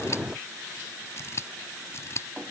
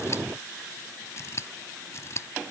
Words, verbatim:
(no speech)